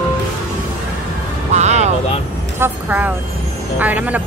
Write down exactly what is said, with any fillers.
Wow. Okay, hold on. Tough crowd. So, all right, I'm gonna